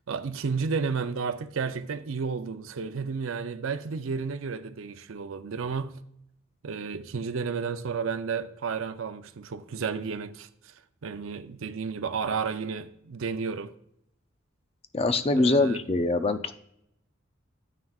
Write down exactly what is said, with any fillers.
A- İkinci denememde artık gerçekten iyi olduğunu söyledim. Yani belki de yerine göre de değişiyor olabilir ama e, ikinci denemeden sonra ben de hayran kalmıştım. Çok güzel bir yemek. Yani dediğim gibi ara ara yine deniyorum. Ya aslında güzel bir şey E, ya. Ben